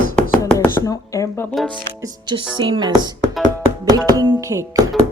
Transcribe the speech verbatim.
So there's no air bubbles. It's just same as baking cake.